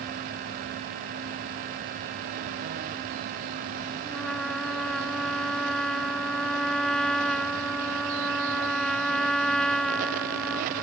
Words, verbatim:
(no speech)